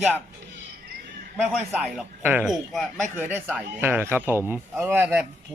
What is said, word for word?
อยากไม่ค่อยใส่หรอกผมปลูกอะไม่เคยได้ใส่เลยอ่าครับผมเอาว่าแต่